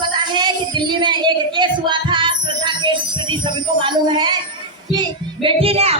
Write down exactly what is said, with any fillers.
पता है कि दिल्ली में एक केस हुआ था, श्रद्धा केस, सभी को मालूम है कि बेटी ने